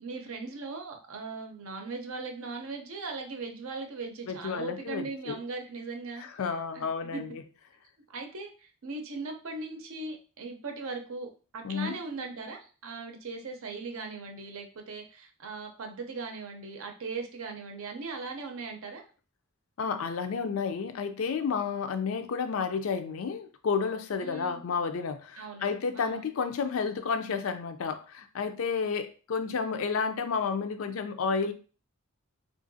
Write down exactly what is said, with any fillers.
మీ ఫ్రెండ్స్‌లో ఆహ్, non veg వాళ్ళకి నాన్ వెజ్, అలాగే వెజ్ వాళ్ళకి వెజ్. వెజ్ చాలా వాళ్ళకి ఓపికండి మీ వెజ్. అమ్మగారికి నిజంగా. ఆ! అవునండి. అయితే మీ చిన్నప్పటి నుంచి ఇప్పటి వరకు హుహు. అట్లానే ఉందంటారా? ఆవిడ చేసే శైలి గానివ్వండి, లేకపోతే ఆహ్, పద్ధతి గానివ్వండి, ఆ టేస్ట్ గానివ్వండి అన్నీ అలానే ఉన్నాయంటారా? ఆ! అలానే ఉన్నాయి. అయితే మా అన్నయ్యకి కూడా మ్యారేజ్ అయింది. కోడలొస్తది గదా! హ్మ్. మా వదిన. అవును. అయితే ఆ! తనకి కొంచెం హెల్త్ కాన్షియస్ అన్నమాట. అయితే కొంచెం ఎలా అంటే మా మమ్మీని కొంచెం ఆయిల్